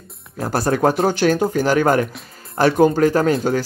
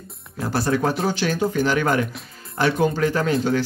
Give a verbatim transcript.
Dobbiamo passare quattrocento fino ad arrivare al completamento del